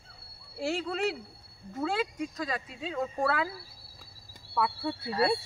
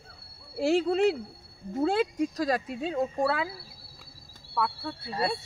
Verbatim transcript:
এইগুলি দূরের তীর্থযাত্রীদের ও কোরআন পাঠ্যত্রীদের